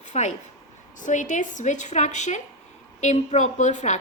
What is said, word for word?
five. So it is which fraction? Improper fraction.